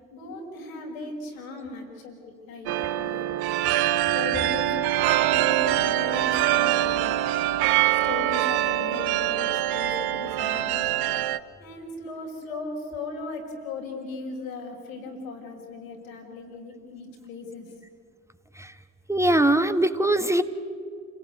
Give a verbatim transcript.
Both have their charm actually. Like uh, where the music plays during the narration and the stories often heritage basically sound. And slow, slow, solo exploring gives uh, freedom for us when you're traveling in each places. Yeah, because